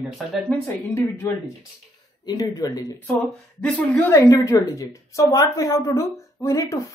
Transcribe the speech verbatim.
So that means uh, individual digits. Individual digit. So this will give the individual digit. So what we have to do? We need to